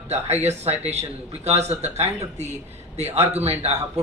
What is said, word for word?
the highest citation because of the kind of the, the argument I have put